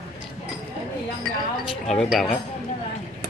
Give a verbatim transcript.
เอาไปแบบครับ